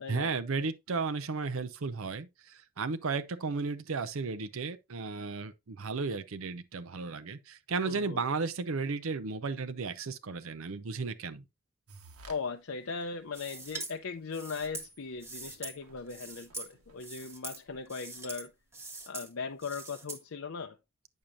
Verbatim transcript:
তাই না? হ্যাঁ, Reddit টা অনেক সময় হেল্পফুল হয়। আমি কয়েকটা কমিউনিটিতে আছি Reddit এ। আ ভালোই আরকি Reddit টা ভালো লাগে। কেন হুম, জানি হুম। বাংলাদেশ থেকে Reddit এর মোবাইল ডাটা দিয়ে অ্যাক্সেস করা যায় না। আমি বুঝি না কেন? ও আচ্ছা, এটা মানে যে একেকজন আইএসপি এর জিনিসটা একেকভাবে হ্যান্ডেল করে। ওই যে মাঝখানে কয়েকবার আ ব্যান করার কথা উঠছিল না?